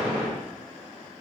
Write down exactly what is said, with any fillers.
(no speech)